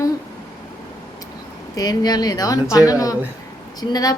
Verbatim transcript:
தெரிஞ்சாலும் ஏதாவது ஒன்று பண்ணணும். சின்னதாக